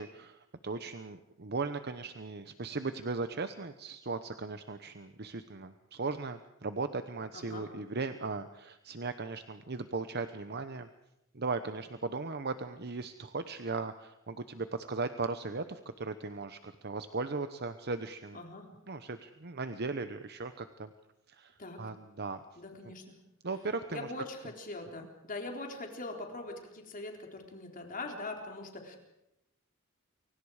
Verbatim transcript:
Это очень больно, конечно, и спасибо тебе за честность. Ситуация, конечно, очень действительно сложная. Работа отнимает силы Ага. и время, а семья, конечно, недополучает внимания. Давай, конечно, подумаем об этом. И если ты хочешь, я могу тебе подсказать пару советов, которые ты можешь как-то воспользоваться в следующем, Ага. ну, в следующем- ну, на неделе или еще как-то. А, Так. да. Да, М, конечно. Ну, во-первых, ты Я можешь бы очень как-то. хотела, да. Да, я бы очень хотела попробовать какие-то советы, которые ты мне да дашь, да, потому что